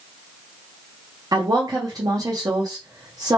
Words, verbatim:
Add one cup of tomato sauce, salt,